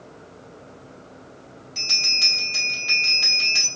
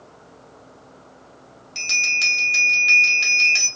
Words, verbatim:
(no speech)